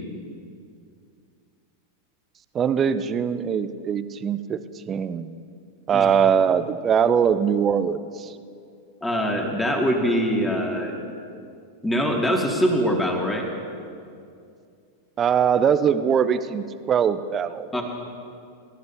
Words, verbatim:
Sunday, June eighth, eighteen fifteen. Uh, the Battle of New Orleans. Uh, that would be, uh, no, that was a Civil War battle, right? Uh, that was the War of eighteen twelve battle. Uh,